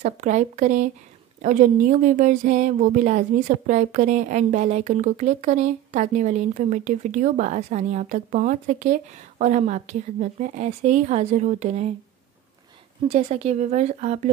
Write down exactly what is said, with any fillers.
Subscribe करें और जो न्यू व्यूवर्स हैं वो भी लाजमी सब्सक्राइब करें एंड बेल आइकन को क्लिक करें ताकि आने वाली इन्फॉर्मेटिव वीडियो बआसानी आप तक पहुंच सके और हम आपकी खिदमत में ऐसे ही हाज़िर होते रहें। जैसा कि व्यूवर्स आप लोग